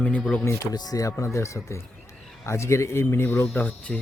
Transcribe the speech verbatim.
Mini blog নিয়ে চলেছি আপনাদের সাথে। আজকের এই মিনি ব্লগটা হচ্ছে